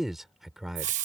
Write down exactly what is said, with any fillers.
"Is," I cried.